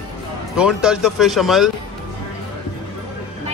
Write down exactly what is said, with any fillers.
Don't touch the fish, Amal.